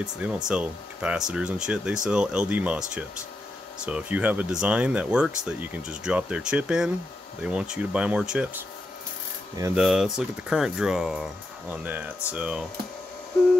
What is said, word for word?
They don't sell capacitors and shit, they sell L D MOS chips. So if you have a design that works, that you can just drop their chip in, they want you to buy more chips. And uh, let's look at the current draw on that. So